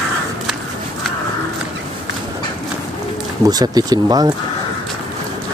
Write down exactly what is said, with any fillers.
Buset, licin banget.